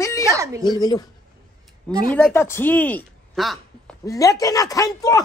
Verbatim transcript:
मिल लिया मिल मिल मिल मिल तो छी हाँ लेकिन अखन तो